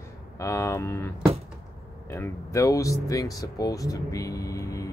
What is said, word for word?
um, and those things supposed to be